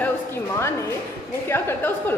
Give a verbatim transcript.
उसकी माँ ने वो क्या करता है उसको